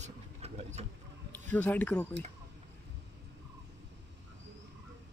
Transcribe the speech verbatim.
Suicide करो कोई।